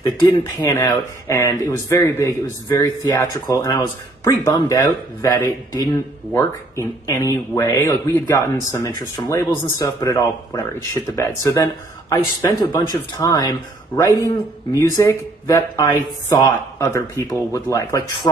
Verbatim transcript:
that didn't pan out, and it was very big, it was very theatrical, and I was pretty bummed out that it didn't work in any way. Like, we had gotten some interest from labels and stuff, but it all, whatever, it shit the bed. So then I spent a bunch of time writing music that I thought other people would like, like